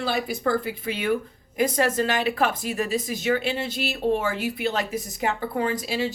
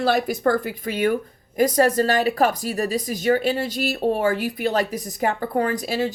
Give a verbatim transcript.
life is perfect for you. It says the Knight of Cups. Either this is your energy or you feel like this is Capricorn's energy.